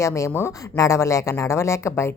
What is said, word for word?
మేము నడవలేక నడవలేక బయట